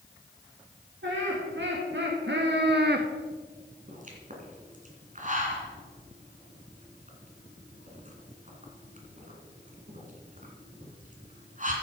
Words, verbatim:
(no speech)